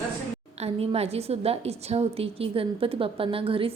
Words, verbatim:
आणि माझीसुद्धा इच्छा होती की गणपती बाप्पांना घरीच